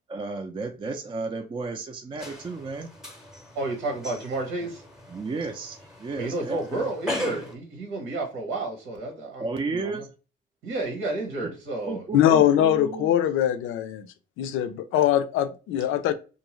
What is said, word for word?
Uh, that that's uh that boy in Cincinnati too, man. Oh, you're talking about Jamar Chase? Yes, yes. He's like, oh, Burrow injured. He he gonna be out for a while. So that. I'm, oh, he is. Yeah, he got injured. So no, no, the quarterback got injured. You said, oh, I, I yeah, I thought.